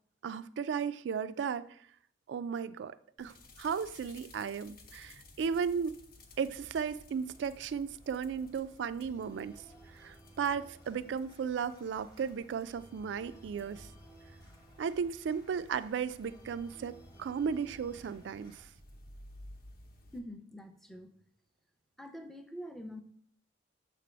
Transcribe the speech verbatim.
After I hear that, oh my god, how silly I am. Even exercise instructions turn into funny moments. Parks become full of laughter because of my ears. I think simple advice becomes a comedy show sometimes. That's true. At the bakery, I remember.